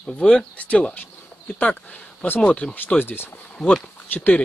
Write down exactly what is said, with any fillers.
в стеллаж. Итак, посмотрим, что здесь. Вот четыре